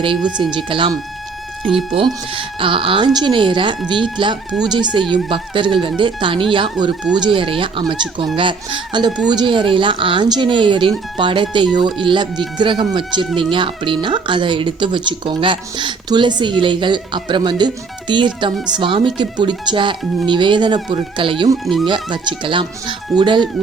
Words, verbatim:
நிறைவு செஞ்சுக்கலாம். இப்போது ஆஞ்சநேயரை வீட்டில் பூஜை செய்யும் பக்தர்கள் வந்து தனியாக ஒரு பூஜை அறையை அமைச்சுக்கோங்க. அந்த பூஜை அறையில் ஆஞ்சநேயரின் படத்தையோ இல்லை விக்கிரகம் வச்சுருந்தீங்க அப்படின்னா அதை எடுத்து வச்சுக்கோங்க. துளசி இலைகள், அப்புறம் வந்து தீர்த்தம், சுவாமிக்கு பிடிச்ச நிவேதன பொருட்களையும் நீங்கள் வச்சுக்கலாம். உடல்